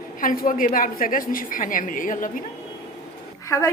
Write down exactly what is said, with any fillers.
حنتواقي بعض بوتاكاز نشوف حنعمل ايه. يلا بينا حبايبي.